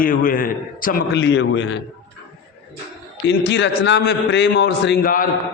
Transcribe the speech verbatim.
लिए हुए हैं, चमक लिए हुए हैं। इनकी रचना में प्रेम और श्रृंगार